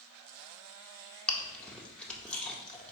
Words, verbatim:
(no speech)